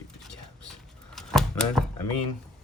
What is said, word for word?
Caps. Man, I mean,